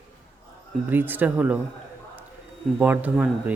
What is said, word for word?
ব্রিজটা হলো বর্ধমান ব্রিজ।